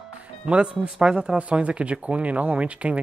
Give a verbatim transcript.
Uma das principais atrações aqui de Cunha, e normalmente quem vem